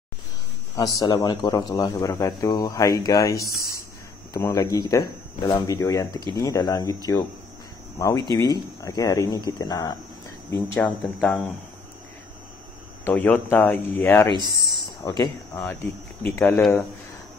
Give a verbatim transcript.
Assalamualaikum warahmatullahi wabarakatuh. Hai guys, ketemu lagi kita dalam video yang terkini dalam YouTube Mawi T V. Okay, hari ini kita nak bincang tentang Toyota Yaris. Okay, uh, di, di kala